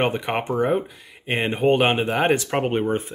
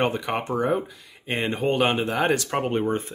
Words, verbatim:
all the copper out and hold on to that. It's probably worth